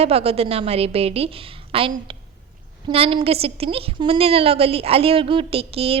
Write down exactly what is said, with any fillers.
Subscribe ಆಗೋದನ್ನು ಮರಿಬೇಡಿ. And ನಾನು ನಿಮಗೆ ಸಿಗ್ತೀನಿ ಮುಂದಿನ ಲಾಗಲ್ಲಿ. ಅಲ್ಲಿವರೆಗೂ ಟೇಕ್ ಕೇರ್.